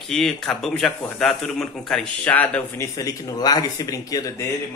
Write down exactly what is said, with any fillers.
Aqui, acabamos de acordar, todo mundo com cara inchada, o Vinícius ali que não larga esse brinquedo dele.